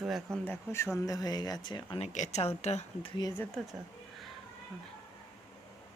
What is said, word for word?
তো এখন দেখো সন্ধে হয়ে গেছে, অনেক চালটা ধুয়ে যেত চাল।